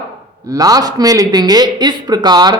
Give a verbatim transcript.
last में लिख देंगे इस प्रकार